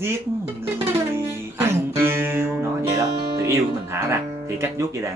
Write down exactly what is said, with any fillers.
giết người anh yêu nó vậy đó, từ yêu của mình thả ra thì cách vuốt dây đàn